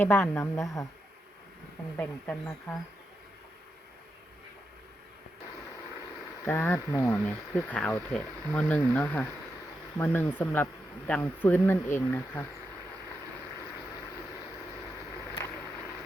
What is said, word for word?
ในบ้านน้ำนะคะแบ่งๆกันนะคะกาดหม้อเนี่ยคือขาวเถอะหม้อหนึ่งเนาะค่ะหม้อหนึ่งสำหรับดังฟื้นนั่นเองนะคะ